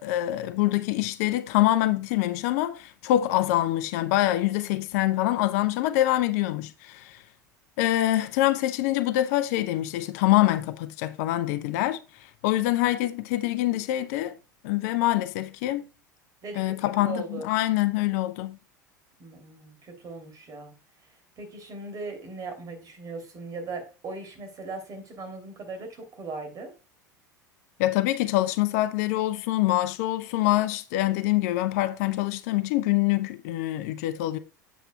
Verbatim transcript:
e, buradaki işleri tamamen bitirmemiş ama çok azalmış. Yani bayağı yüzde seksen falan azalmış ama devam ediyormuş. E, Trump seçilince bu defa şey demişti, işte tamamen kapatacak falan dediler. O yüzden herkes bir tedirgin de şeydi ve maalesef ki e, Dedikleri gibi kapandı. oldu. Aynen öyle oldu. Hmm, kötü olmuş ya. Peki şimdi ne yapmayı düşünüyorsun? Ya da o iş mesela senin için anladığım kadarıyla çok kolaydı. Ya tabii ki çalışma saatleri olsun, maaşı olsun, maaş yani dediğim gibi ben part-time çalıştığım için günlük e, ücret alıyorum.